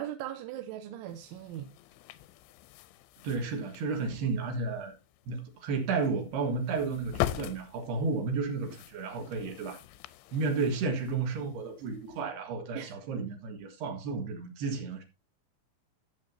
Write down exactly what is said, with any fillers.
但是当时那个题材真的很吸引你。对，是的，确实很吸引，而且可以带入，把我们带入到那个角色里面，好，仿佛我们就是那个主角，然后可以，对吧？面对现实中生活的不愉快，然后在小说里面可以放纵这种激情。